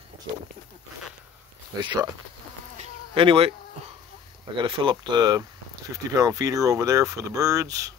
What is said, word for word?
So let's try. Anyway, I got to fill up the fifty pound feeder over there for the birds.